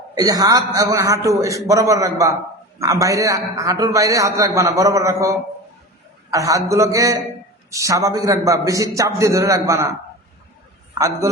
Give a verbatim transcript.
এই যে হাত এবং হাঁটু বরাবর রাখবা, বাইরে হাঁটুর বাইরে হাত রাখবা না, বরাবর রাখো। আর হাতগুলোকে স্বাভাবিক রাখবা, বেশি চাপ দিয়ে ধরে রাখবা না হাতগুলো।